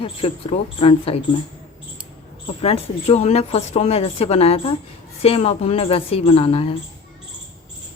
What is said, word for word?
Fifth रो front side में। और friends जो हमने फर्स्ट रो में जैसे बनाया था सेम अब हमने वैसे ही बनाना है।